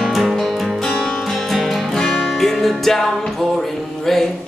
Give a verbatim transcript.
in the downpouring rain.